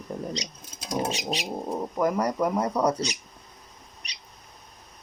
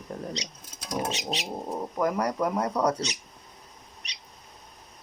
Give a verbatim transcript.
โอ้โอ้ปล่อยไม้ปล่อยไม้พ่อสิลูก